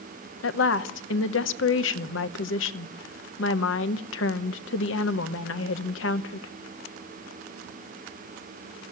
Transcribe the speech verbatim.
At last, in the desperation of my position, my mind turned to the animal men I had encountered.